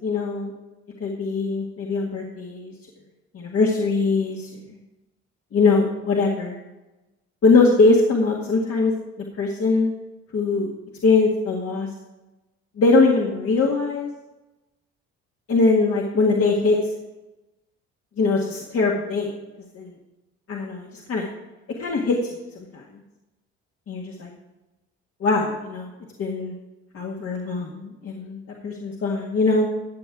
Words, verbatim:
You know, it could be maybe on birthdays or anniversaries or, you know, whatever. When those days come up, sometimes the person who experienced the loss, they don't even realize. And then, like, when the day hits, you know, it's just a terrible day because then, I don't know, it just kind of, it kind of hits you sometimes. And you're just like, wow, you know, it's been however long and that person's gone, you know?